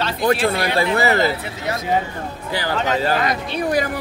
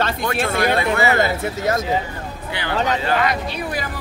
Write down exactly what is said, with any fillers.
ocho noventa y nueve. Qué barbaridad. Aquí hubiéramos